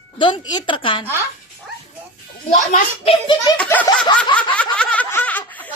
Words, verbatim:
Don't eat, Rakan. Huh? What? Mas